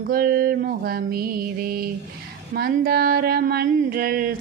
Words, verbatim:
கொள் முகமீரே மந்தார மன்றல்